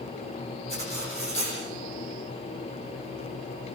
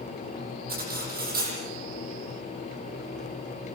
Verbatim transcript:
(no speech)